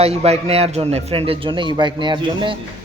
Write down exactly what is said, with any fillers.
ই bike নেওয়ার জন্য, ফ্রেন্ডের জন্য ই বাইক নেওয়ার জন্য